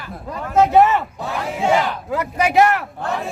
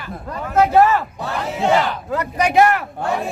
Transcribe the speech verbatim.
रक्त घ्या रक्त घ्या